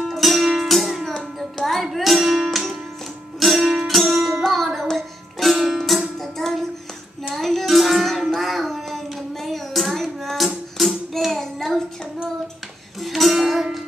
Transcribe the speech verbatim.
on the driver. Put the water with train up the tunnel. Nine mile mile and the main line round. There, low to moat.